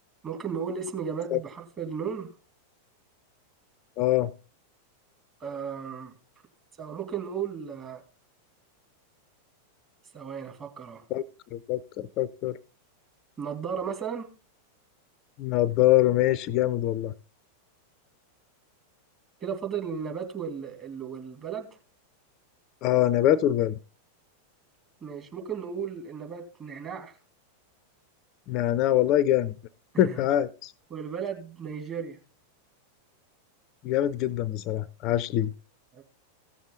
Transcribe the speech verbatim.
ممكن نقول اسم جماد بحرف النون. اه. آه، سواء ممكن نقول آه، ثواني افكر اهو. فكر فكر فكر. نضارة مثلا. نضارة، ماشي جامد والله. كده فاضل النبات وال... ال- والبلد. اه، نبات والبلد. ماشي، ممكن نقول النبات نعناع. نعناع، والله جامد. عاش. والبلد نيجيريا. جامد جدا بصراحة، عاش لي.